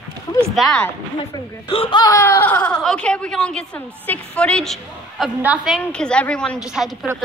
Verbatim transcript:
Who is that? My friend Griffin. Oh! Okay, we're gonna get some sick footage of nothing because everyone just had to put up